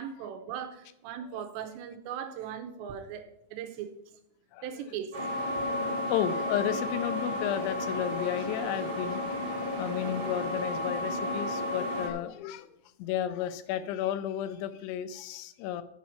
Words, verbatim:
one for work, one for personal thoughts, one for re- recipes. Recipes. Oh, a recipe notebook. Uh, that's a lovely idea. I've been uh, meaning to organize my recipes, but uh, they are uh, scattered all over the place. Uh,